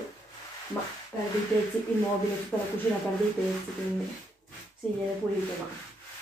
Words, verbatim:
ma per dei pezzi, il mobile, tutta la cucina per dei pezzi, quindi si viene pulito, ma